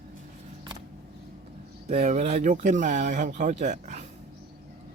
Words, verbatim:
แต่เวลายกขึ้นมานะครับเขาจะ